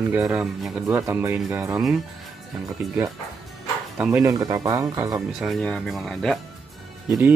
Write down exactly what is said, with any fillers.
garam. Yang kedua tambahin garam. Yang ketiga tambahin daun ketapang kalau misalnya memang ada. Jadi